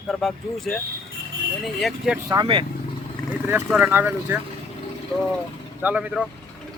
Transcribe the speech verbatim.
શક્કરબાગ જૂ છે એની એક્ઝેક્ટ સામે એક રેસ્ટોરન્ટ આવેલું છે. તો ચાલો મિત્રો